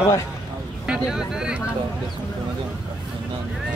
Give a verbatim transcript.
Bye.